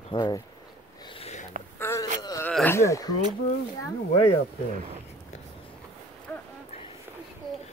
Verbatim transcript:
Alright. Isn't that cool, bro? Yeah. You're way up there.